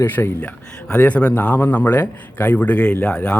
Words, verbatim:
രക്ഷയില്ല. അതേസമയം നാമം നമ്മളെ കൈവിടുകയില്ല.